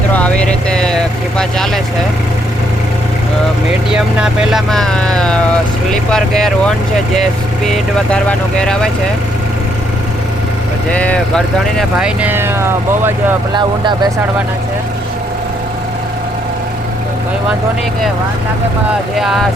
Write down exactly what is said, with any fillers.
મિત્રો આવી રીતે કૃપા ચાલે છે. મીડિયમના પહેલાંમાં સ્લીપર ગેર ઓન છે, જે સ્પીડ વધારવાનો ગેર આવે છે, જે ગરધણીને ભાઈને બહુ જ પેલા ઊંડા બેસાડવાના છે. કંઈ વાંધો નહીં કે વાર લાગે, જે આ